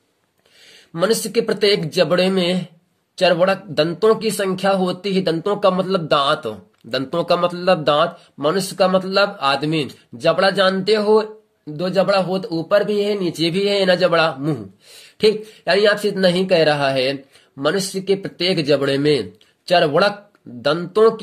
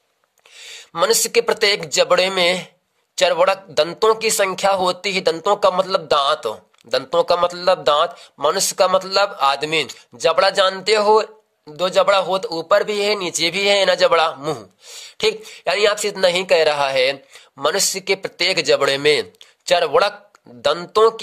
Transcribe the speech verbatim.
मनुष्य के प्रत्येक जबड़े में चरवड़ा दंतों की संख्या होती है। दंतों का मतलब दांत, दंतों का मतलब दांत, मनुष्य का मतलब आदमी। जबड़ा जानते हो, दो जबड़ा हो, तो ऊपर भी है नीचे भी है ना जबड़ा, मुंह। ठीक, यानी आपसे इतना ही कह रहा है, मनुष्य के प्रत्येक जबड़े में चरवड़ा दंतों की